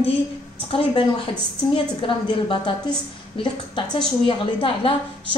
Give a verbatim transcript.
عندي تقريبا واحد ستمية غرام ديال البطاطس اللي قطعتها شويه غليظه على